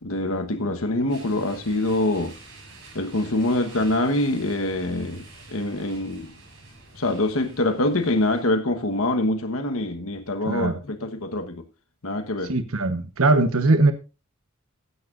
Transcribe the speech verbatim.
de las articulaciones y músculos ha sido el consumo del cannabis eh, en, en o sea, dosis terapéutica y nada que ver con fumado, ni mucho menos, ni, ni estar bajo claro. efectos psicotrópicos, nada que ver. Sí, claro, claro, entonces...